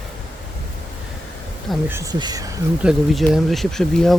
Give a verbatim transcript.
Tam jeszcze coś żółtego widziałem, że się przebijał.